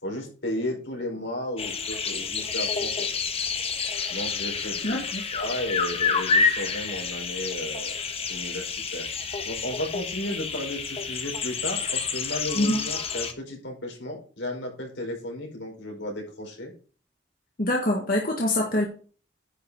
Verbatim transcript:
faut juste payer tous les mois ou peut-être je me suis appris. Donc j'ai fait ça et, et je saurai mon année euh, universitaire. Donc on va continuer de parler de ce sujet plus tard parce que malheureusement, il y a un petit empêchement. J'ai un appel téléphonique donc je dois décrocher. D'accord. Bah écoute, on s'appelle